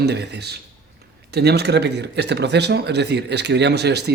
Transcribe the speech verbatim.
de veces. Tendríamos que repetir este proceso, es decir, escribiríamos el estilo